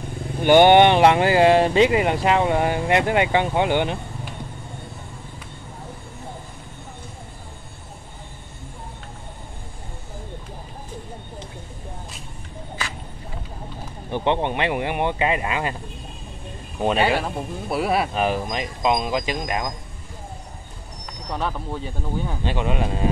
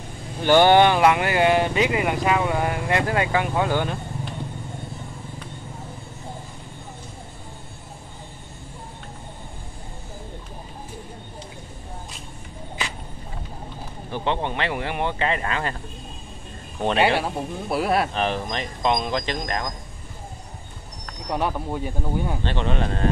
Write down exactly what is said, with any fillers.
Lựa lần đi rồi biết đi, lần sau là theo tới đây cân khỏi lựa nữa. Tôi có con mấy con mối cái đã ha. Mùa này cái nó bụng bự ha. Ừ, mấy con có trứng đã quá. Cái con đó tao mua về tao nuôi ha. Mấy con đó là